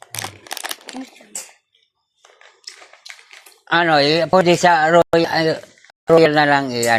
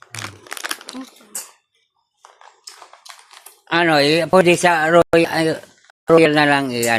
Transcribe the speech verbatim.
Ano, eh, pwede sa royal, royal na lang, eh,